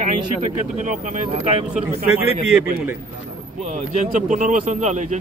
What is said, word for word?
ऐंशी टक्के तुम्ही लोकांना कायमस्वरूपी सगळे पीएपी मुले ज्यांचं पुनर्वसन झालंय